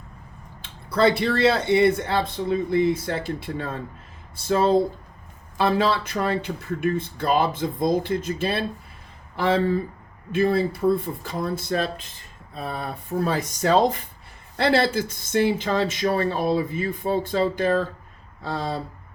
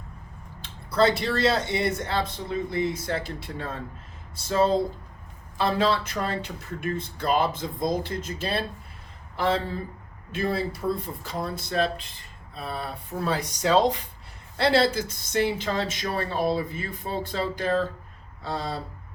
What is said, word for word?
Criteria is absolutely second to none. So I'm not trying to produce gobs of voltage again. I'm doing proof of concept uh, for myself, and at the same time showing all of you folks out there uh,